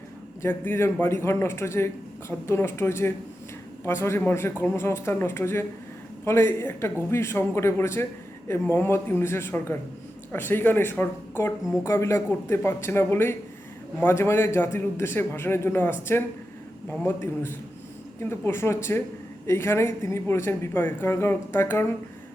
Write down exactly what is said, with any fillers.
যে একদিকে যেমন বাড়িঘর নষ্ট হয়েছে, খাদ্য নষ্ট হয়েছে, পাশাপাশি মানুষের কর্মসংস্থান নষ্ট হয়েছে, ফলে একটা গভীর সংকটে পড়েছে এই মোহাম্মদ ইউনূসের সরকার। আর সেই কারণে সংকট মোকাবিলা করতে পারছে না বলেই মাঝে মাঝে জাতির উদ্দেশ্যে ভাষণের জন্য আসছেন মোহাম্মদ ইউনূস। কিন্তু প্রশ্ন হচ্ছে এইখানেই তিনি পড়েছেন বিপাকে, কারণ তার কারণ